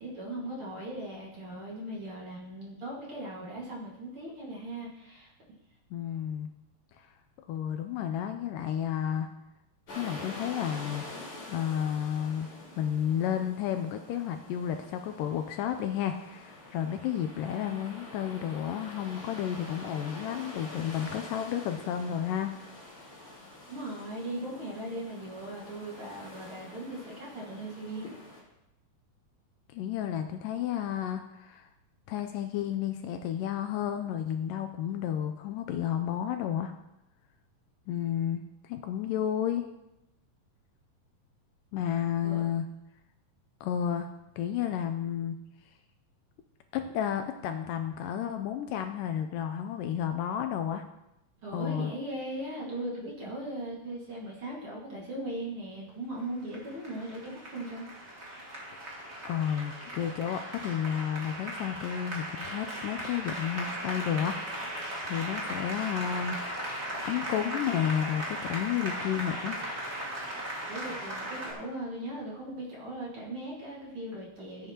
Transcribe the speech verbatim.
Ý tưởng không có tội đè, trời ơi, nhưng mà giờ làm tốt mấy cái đầu đã xong rồi tính tiếp nha mẹ ha. Ừ, ừ đúng rồi đó, với lại à, với lại tôi thấy là à, mình lên thêm một cái kế hoạch du lịch sau cái buổi workshop đi ha. Rồi mấy cái dịp lễ ba mươi tháng tư đồ không có đi thì cũng ổn lắm, vì tụi mình có sáu đứa Cần Sơn rồi ha. Đúng rồi, đi bốn ngày ba đêm là vừa tôi vào rồi là đứng đi xe khách là mình thuê xe riêng. Kiểu như là tôi thấy uh, thuê xe riêng đi sẽ tự do hơn, rồi nhìn đâu cũng được, không có bị gò bó đồ á. Ừ, thấy cũng vui. Mà ừ, kiểu như là ít uh, ít tầm tầm cỡ bốn trăm thôi là được rồi, không có bị gò bó đồ á. Trời ơi, Ừ, dễ ghê á, tôi tôi biết chỗ ờ, thuê xe mười sáu chỗ của tài xế quen nè, cũng không không dễ tính nữa để cái bắt không cho. ờ, về chỗ ở thì uh, mà thấy sao tôi thì tôi hết mấy cái dạng homestay đồ á thì nó sẽ uh, ấm cúng nè, rồi cái chỗ như kia nữa. Để được cái chỗ ờ, tôi nhớ là tôi có một cái chỗ ở Trại Mát á, cái view đồi chè